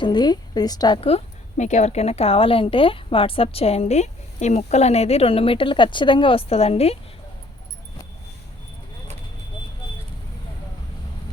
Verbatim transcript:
ఉంది రీస్టాక్. మీకు ఎవరికైనా కావాలంటే వాట్సాప్ చేయండి. ఈ ముక్కలు అనేది రెండు మీటర్లు ఖచ్చితంగా వస్తుందండి.